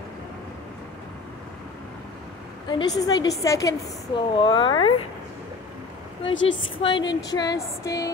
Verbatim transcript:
And this is like the second floor, which is quite interesting.